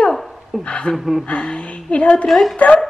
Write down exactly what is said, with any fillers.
¿Era otro Héctor?